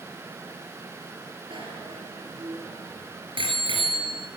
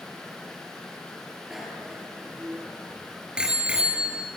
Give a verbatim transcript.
(no speech)